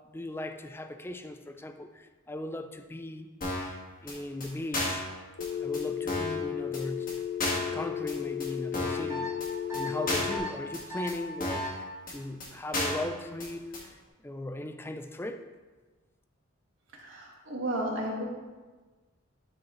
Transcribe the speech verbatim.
Do you like to have vacations? For example, I would love to be in the beach. I would love to be in another country, maybe in another city. And how about you? Are you planning like, to have a road trip or any kind of trip? Well, I would